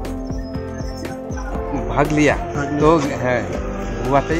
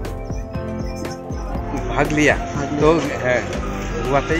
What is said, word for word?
भाग लिया तो है हुआ था